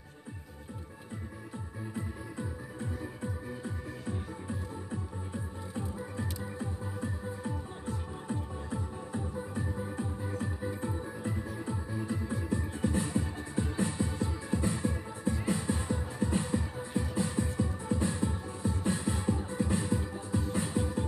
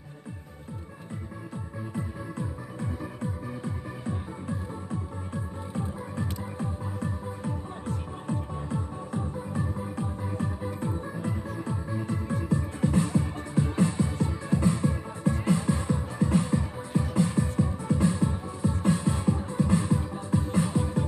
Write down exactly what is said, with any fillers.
(no speech)